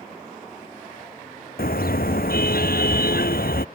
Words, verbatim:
(no speech)